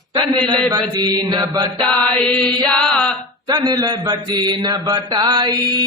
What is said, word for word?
तनिले बची न बटाइया, तनिले बची न बटाई।